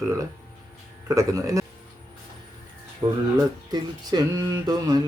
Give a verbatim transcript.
കിടക്കുന്നത്. കൊള്ളത്തിൽ ചെണ്ടുമല്ലി